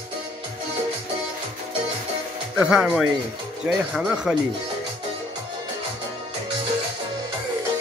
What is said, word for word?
بفرمایید، جای همه خالی.